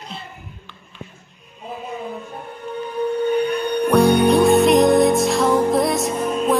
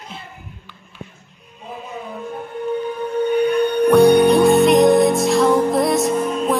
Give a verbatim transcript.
When you feel it's hopeless, when